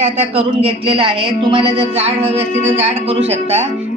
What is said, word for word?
आता करून घेतलेलं आहे. तुम्हाला जर जाड हवे असतील तर जाड करू शकता.